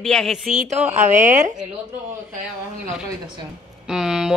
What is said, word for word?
Viajecito, a ver. El otro está ahí abajo en la otra habitación. Mm,